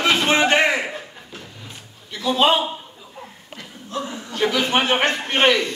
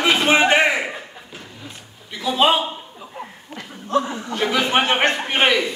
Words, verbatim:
besoin d'air. Tu comprends? J'ai besoin de respirer.